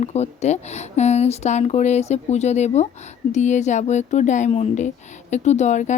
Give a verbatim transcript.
করতে স্নান করে এসে পুজো দেব, দিয়ে যাব একটু ডায়মন্ডে, একটু দরকার